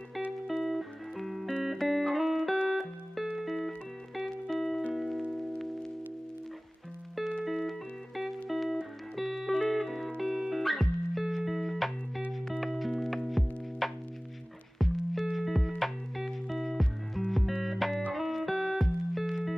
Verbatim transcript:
(no speech)